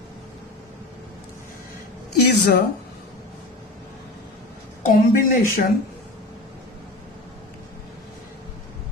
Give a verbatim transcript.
is a combination